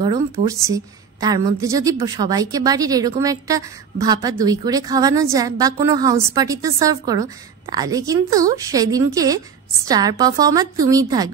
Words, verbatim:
গরম পড়ছে, তার মধ্যে যদি সবাইকে বাড়ির এরকম একটা ভাপা দই করে খাওয়ানো যায় বা কোনো হাউস পার্টিতে সার্ভ করো, তাহলে কিন্তু সেদিনকে স্টার পারফর্মার তুমিই থাকবে।